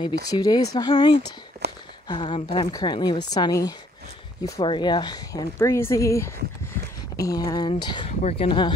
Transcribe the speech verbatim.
maybe two days behind. Um, but I'm currently with Sunny, Euphoria, and Breezy, and we're gonna